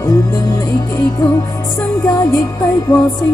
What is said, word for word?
無論你幾高，身價亦低過星。